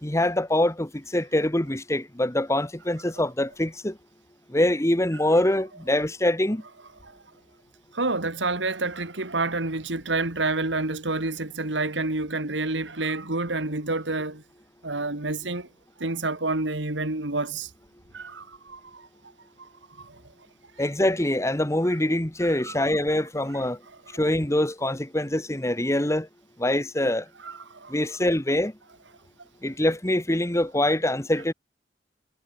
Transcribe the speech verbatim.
He had the power to fix a terrible mistake, but the consequences of that fix were even more devastating. Oh, that's always the tricky part on which you time travel and the stories it's and like and you can really play good and without the uh, messing things up on the even worse. Exactly, and the movie didn't uh, shy away from uh, showing those consequences in a real, wise, uh, visceral way. It left me feeling uh, quite unsettled.